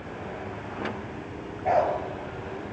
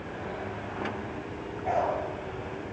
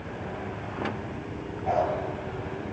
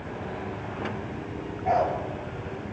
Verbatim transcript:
(no speech)